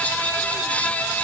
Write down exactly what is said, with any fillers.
(no speech)